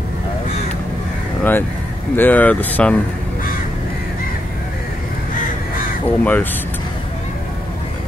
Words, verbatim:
Right there, the sun almost